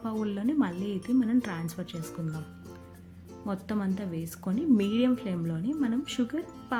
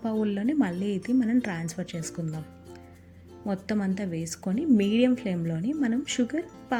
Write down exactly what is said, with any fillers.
బౌల్లోని మళ్ళీ ఇది మనం ట్రాన్స్ఫర్ చేసుకుందాం. మొత్తం అంతా వేసుకొని మీడియం ఫ్లేమ్లోని మనం షుగర్